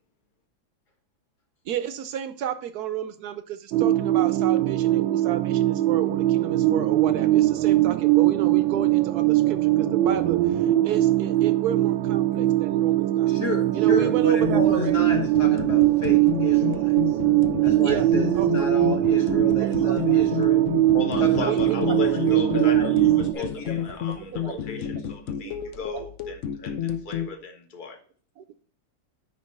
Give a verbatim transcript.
Yeah, it's the same topic on Romans nine because it's talking about salvation and who salvation is for, or the kingdom is for, or whatever. It's the same topic, but we know we're going into other scripture because the Bible is it, it we're more complex than Romans nine. Sure, you know, sure. We went over that Romans nine is talking about fake Israelites. That's why yeah. it says it's not all Israel. There's some Israel. Hold on, hold on. I'm gonna let you go because I know you were supposed to be in the, um, the rotation. So Naveen, you go, then and then Flavor, then Dwight.